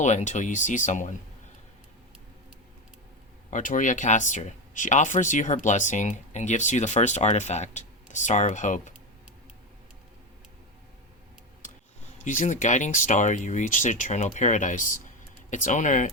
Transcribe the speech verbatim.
it until you see someone. Artoria Castor. She offers you her blessing and gives you the first artifact, the Star of Hope. Using the guiding star, you reach the Eternal Paradise. Its owner